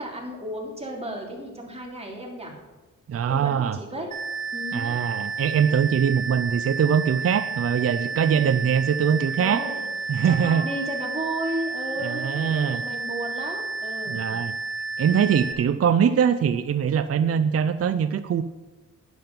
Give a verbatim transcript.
là ăn uống, chơi bời cái gì trong hai ngày ấy em nhỉ? Tư vấn cho chị Đó. với. Ừm. À, em em tưởng chị đi một mình thì sẽ tư vấn kiểu khác, mà bây giờ có gia đình thì em sẽ tư vấn kiểu khác. Đấy, cho con đi cho nó vui, ừ, chứ đi một À, mình buồn lắm. Ừ. rồi. Em thấy thì kiểu con nít á, thì em nghĩ là phải nên cho nó tới những cái khu